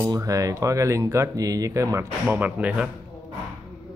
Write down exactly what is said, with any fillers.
không hề có cái liên kết gì với cái mạch bo mạch này hết.